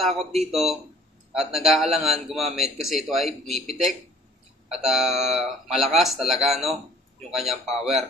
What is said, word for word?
takot dito at nag-aalangan gumamit kasi ito ay Mipitek at uh, malakas talaga, no, yung kanyang power.